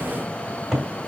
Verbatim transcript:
(no speech)